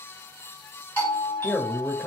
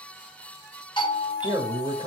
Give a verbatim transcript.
Here we were